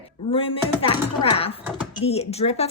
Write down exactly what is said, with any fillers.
remove that carafe, the drip of